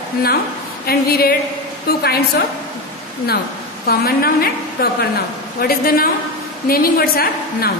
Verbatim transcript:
noun, and we read two kinds of noun, common noun and proper noun. What is the noun? Naming words are noun.